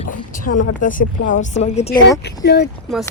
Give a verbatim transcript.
खूप छान वाटतं असे फ्लावर्स बघितले ना मस्त